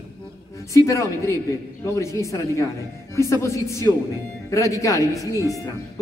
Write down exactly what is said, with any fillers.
Sì, però mi direbbe l'uomo di sinistra radicale, questa posizione radicale di sinistra